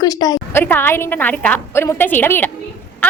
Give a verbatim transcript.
എല്ലാവർക്കും ഇഷ്ടമായി. ഒരു കായലിന്റെ നടുക്ക ഒരു മുത്തശ്ശിയുടെ വീട്. ആ